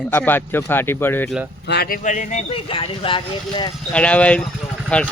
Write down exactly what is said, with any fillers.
આ પાછો ફાટી પડ્યો એટલે ફાટી પડી નહીં ભાઈ ગાડી ભાગી એટલે અને ભાઈ